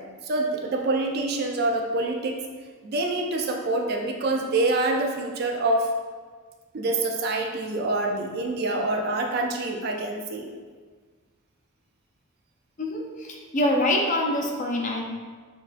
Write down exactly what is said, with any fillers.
So th- the politicians or the politics, they need to support them because they are the future of this society or the India or our country, if I can say. Mhm. You're right on this point, and